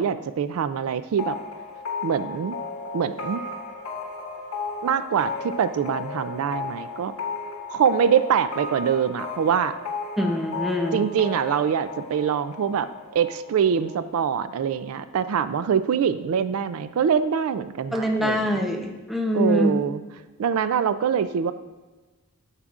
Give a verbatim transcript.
อยากจะไปทำอะไรที่แบบเหมือนเหมือนมากกว่าที่ปัจจุบันทำได้ไหมก็คงไม่ได้แปลกไปกว่าเดิมอ่ะเพราะว่าจริงๆอ่ะเราอยากจะไปลองพวกแบบเอ็กซ์ตรีมสปอร์ตอะไรเงี้ยแต่ถามว่าเฮ้ยผู้หญิงเล่นได้ไหมก็เล่นได้เหมือนกันก็เล่นได้อืมดังนั้นเราก็เลยคิดว่า